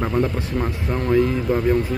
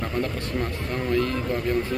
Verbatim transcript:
Gravando a aproximação aí do aviãozinho.